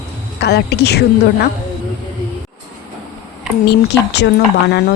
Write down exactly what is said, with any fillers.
কালারটা কি সুন্দর না? নিমকির জন্য বানানো